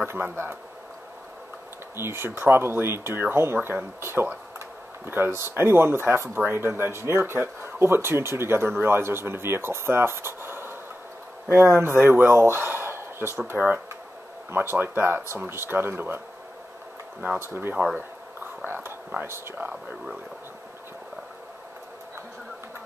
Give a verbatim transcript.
recommend that. You should probably do your homework and kill it. Because anyone with half a brain in the engineer kit will put two and two together and realize there's been a vehicle theft. And they will just repair it. Much like that. Someone just got into it. Now it's going to be harder. Crap. Nice job. I really